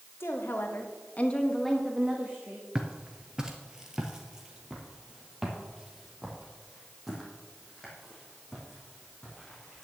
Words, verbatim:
Still, however, entering the length of another street.